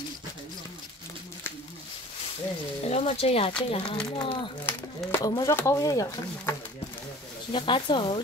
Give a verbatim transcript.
Hello mà chơi à chơi à ha, ở mới có khâu thế vậy, chỉ cho cá sấu